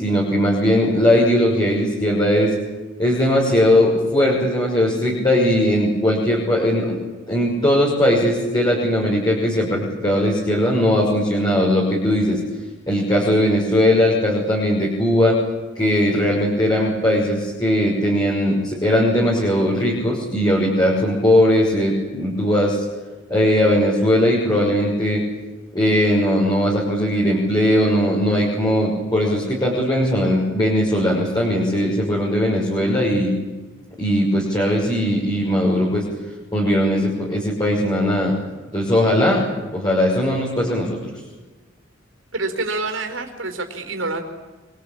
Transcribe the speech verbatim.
sino que más bien la ideología de la izquierda es, es demasiado fuerte, es demasiado estricta y en cualquier, pa- en, en todos los países de Latinoamérica que se ha practicado la izquierda no ha funcionado, lo que tú dices, el caso de Venezuela, el caso también de Cuba, que realmente eran países que tenían, eran demasiado ricos y ahorita son pobres, eh, tú vas eh, a Venezuela y probablemente eh, no, no vas a conseguir empleo, no, no hay como, por eso es que tantos venezolanos, venezolanos también se, se fueron de Venezuela y, y pues Chávez y, y Maduro pues volvieron ese, ese país una nada. Entonces ojalá, ojalá eso no nos pase a nosotros. Pero es que no lo van a dejar, por eso aquí, y no lo han